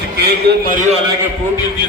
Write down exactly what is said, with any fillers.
cake మరియు అలాగే పోటీలు